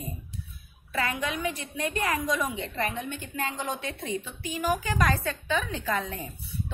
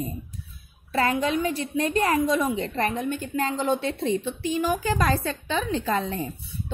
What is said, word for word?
Triangle में जितने भी एंगल होंगे, ट्रायंगल में कितने एंगल होते हैं? थ्री, तो तीनों के बाइसेक्टर निकालने हैं।